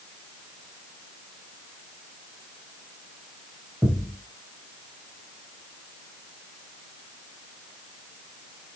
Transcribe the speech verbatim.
(no speech)